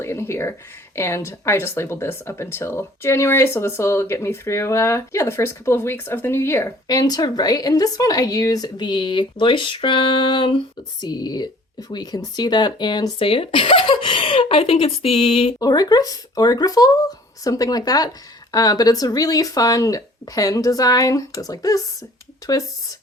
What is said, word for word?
in here. And I just labeled this up until January, so this will get me through, uh, yeah, the first couple of weeks of the new year. And to write, in this one I use the Leuchtturm, let's see if we can see that and say it. I think it's the Origriff, Origriffle, something like that. Uh, but it's a really fun pen design. It goes like this, twists,